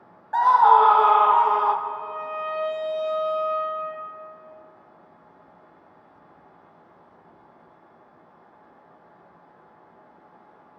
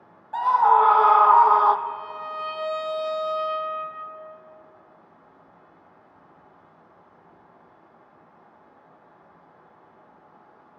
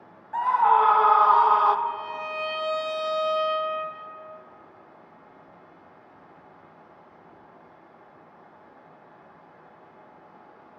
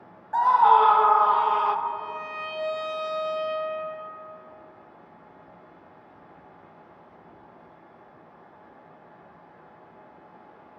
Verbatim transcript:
(no speech)